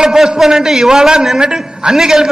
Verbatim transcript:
post phone అంటే ఇవాళ నిన్నటి అన్ని కలిపి